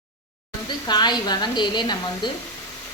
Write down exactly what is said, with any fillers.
வந்து காய் வதங்கையிலே நம்ம வந்து